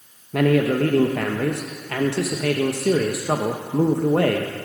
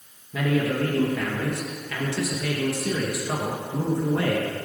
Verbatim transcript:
Many of the leading families, anticipating serious trouble, moved away.